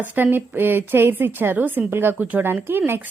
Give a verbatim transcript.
First అన్ని chairs ఇచ్చారు simple గా కూర్చోడానికి. నెక్స్ట్